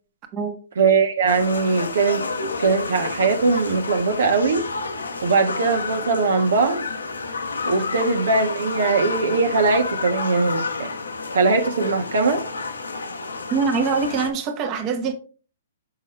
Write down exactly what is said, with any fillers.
يعني كانت كانت ح حياتهم متلخبطة أوي، وبعد كده انفصلوا عن بعض، وابتدت بقى إن هي إيه هي خلعته كمان يعني خلعته في المحكمة. أنا عايزة أقول لِك إن أنا مش فاكرة الأحداث دي.